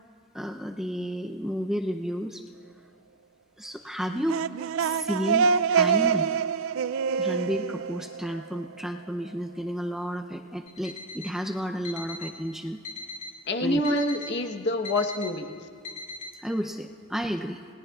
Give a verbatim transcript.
uh, the movie reviews. So, have you seen Ant-Man? Ranbir Kapoor's transform, transformation is getting a lot of it, it- like it has got a lot of attention when it. Animal is the worst movie. I would say I agree.